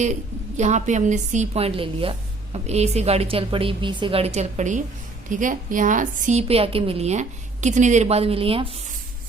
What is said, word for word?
यहाँ पे हमने सी पॉइंट ले लिया। अब ए से गाड़ी चल पड़ी, बी से गाड़ी चल पड़ी, ठीक है। यहाँ सी पे आके मिली है, कितनी देर बाद मिली है,